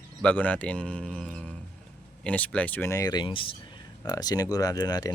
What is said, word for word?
bago natin in-splice wiring rings, uh, sinigurado natin